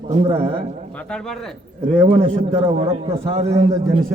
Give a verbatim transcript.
ಅಂದ್ರೆ ರೇವಣ ಸಿದ್ಧರ ವರಪ್ರಸಾದದಿಂದ ಜನಿಸಿ